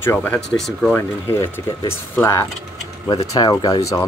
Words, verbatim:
job. I had to do some grinding here to get this flat where the tail goes on.